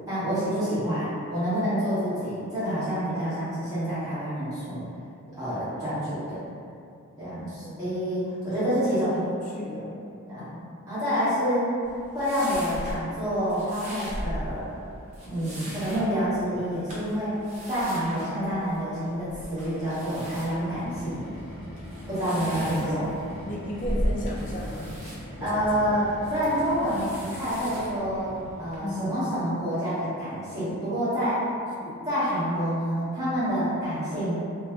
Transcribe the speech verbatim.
但我喜不喜欢，我能不能做自己，这个好像比较像是现在台湾人所呃专注的这样子。我觉得这是其中一有趣的，对啊。然后再来是会让我想做 podcast 的，嗯，这个目标之一，也是因为在韩国现在很流行一个词语叫做海洋感性，不知道你有没有听过？你你可以分享一下吗？呃，虽然中文不太会说呃什么什么国家的感性，不过在在韩国呢，他们的感性